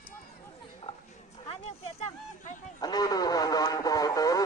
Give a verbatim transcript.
Ano yung piyatang? Ano yung